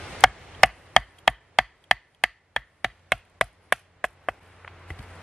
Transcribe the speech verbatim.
(no speech)